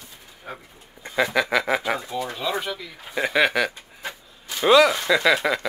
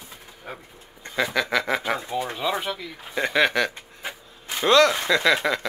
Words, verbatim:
That'd be cool. Turn corners. Another Chucky.